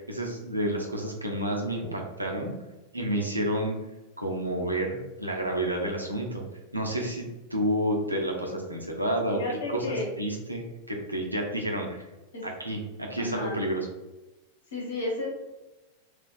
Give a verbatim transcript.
Esa es de las cosas que más me impactaron y me hicieron como ver la gravedad del asunto. No sé si tú te la pasaste encerrada o qué cosas viste que te ya te dijeron: "Aquí, aquí es algo peligroso".